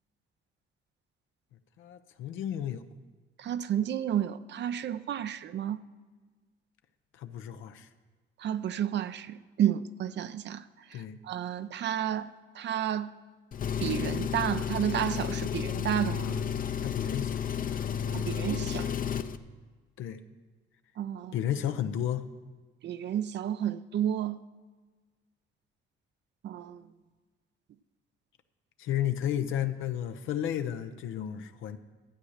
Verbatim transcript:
他曾经拥有。它曾经拥有，它是化石吗？它不是化石。它不是化石。嗯，我想一下，对。呃，它它比人大吗？它的大小是比人大的吗？它比人小。比人小。对，比哦、人小很多。比人小很多。嗯、其实你可以在那个分类的这种环